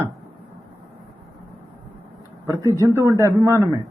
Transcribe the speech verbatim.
ప్రతి జంతువు అంటే అభిమానమే.